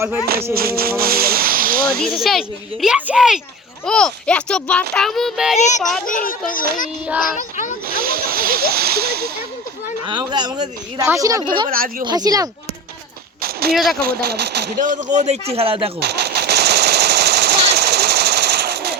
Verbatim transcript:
ও দিছে শেষ রিয়া শেষ ও এত বাতামু মেরি পানি কইয়া আমাকে আমাকে হাসিলাম তো হাসিলাম ভিডিও দেখাবো দাঁড়া ভিডিও তো কো দেখছি খেলা দেখো